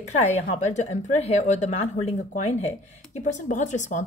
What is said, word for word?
दिख रहा है यहाँ पर जो एम्परर है और the man holding a coin है, ये पर्सन बहुत रिस्पॉन्सिबल